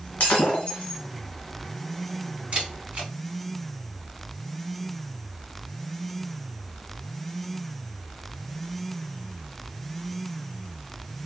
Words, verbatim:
(no speech)